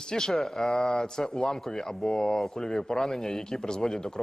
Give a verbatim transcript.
Частіше це уламкові або кульові поранення, які призводять до